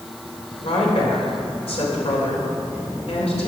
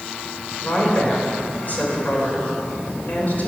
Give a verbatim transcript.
Lie back, said the brother, and